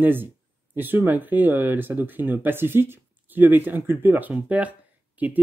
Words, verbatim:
nazis. Et ce, malgré euh, sa doctrine pacifique, qui lui avait été inculpée par son père, qui était